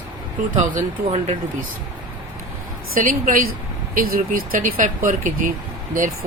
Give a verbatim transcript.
two thousand two hundred rupees. Selling price is rupees thirty-five per kg. Therefore